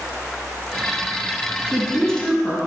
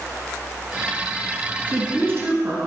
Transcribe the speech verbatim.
Could use your